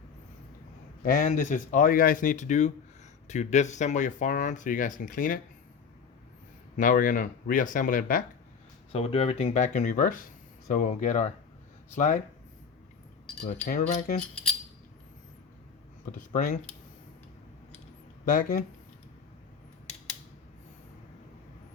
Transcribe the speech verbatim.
And this is all you guys need to do to disassemble your firearm so you guys can clean it. Now we're gonna reassemble it back. So we'll do everything back in reverse. So we'll get our slide, put the chamber back in, put the spring back in,